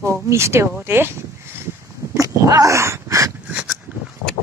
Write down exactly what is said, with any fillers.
ও মিষ্টি ওরে